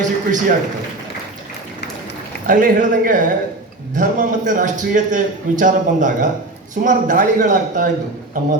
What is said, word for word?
ಖುಷಿ ಖುಷಿ ಆಗ್ತದೆ. ಆಗಲೇ ಹೇಳ್ದಂಗೆ ಧರ್ಮ ಮತ್ತು ರಾಷ್ಟ್ರೀಯತೆ ವಿಚಾರ ಬಂದಾಗ ಸುಮಾರು ದಾಳಿಗಳಾಗ್ತಾ ಇದ್ವು ನಮ್ಮ